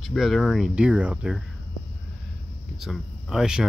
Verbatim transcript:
Too bad there aren't any deer out there. Get some eye shine.